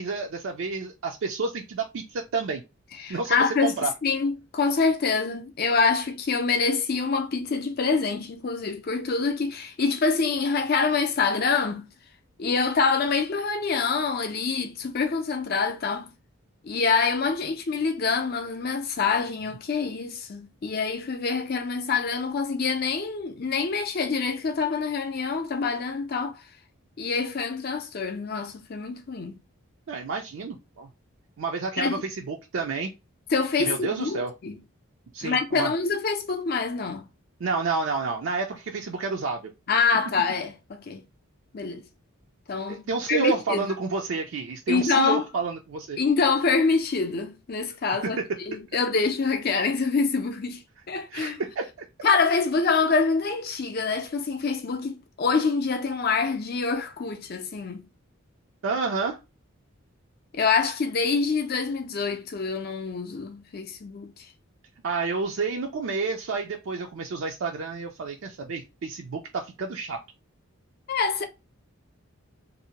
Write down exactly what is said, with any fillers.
dessa vez as pessoas têm que te dar pizza também. Não só você comprar. Sim, com certeza. Eu acho que eu mereci uma pizza de presente, inclusive, por tudo que... E, tipo assim, hackearam meu Instagram e eu tava no meio de uma reunião ali, super concentrada e tal. E aí um monte de gente me ligando, mandando mensagem, eu, que isso? E aí fui ver hackearam meu Instagram, eu não conseguia nem, nem mexer direito, que eu tava na reunião, trabalhando e tal. E aí foi um transtorno. Nossa, foi muito ruim. Não, imagino. Uma vez hackearam meu Facebook também. Seu Facebook? Meu Deus do céu. Sim, mas você uma... não usa o Facebook mais, não? Não, não, não, não. Na época que o Facebook era usável. Ah, tá, é. Ok. Beleza. Então, tem um senhor permitido. falando com você aqui. Tem um então, senhor falando com você. Então, permitido. Nesse caso aqui, eu deixo hackearem seu Facebook. Cara, o Facebook é uma coisa muito antiga, né? Tipo assim, Facebook hoje em dia tem um ar de Orkut, assim. Aham. Uhum. Eu acho que desde dois mil e dezoito eu não uso Facebook. Ah, eu usei no começo, aí depois eu comecei a usar Instagram e eu falei, quer saber? Facebook tá ficando chato. É, cê...